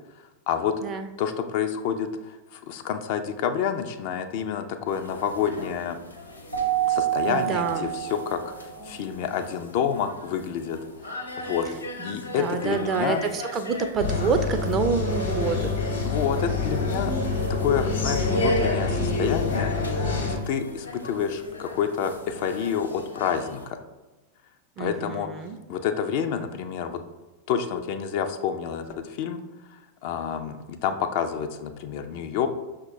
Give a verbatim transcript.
А вот Да. то, что происходит в с конца декабря начиная, это именно такое новогоднее состояние, где Да. всё как в фильме "Один дома" выглядит. Вот. И это для Да-да-да, меня это всё как будто подводка к Новому году. Вот, это для меня такое, знаешь, внутреннее состояние, где ты испытываешь какую-то эйфорию от праздника. Поэтому Мгм. вот это время, например, вот точно вот я не зря вспомнил этот фильм, ам, и там показывается, например, Нью-Йорк.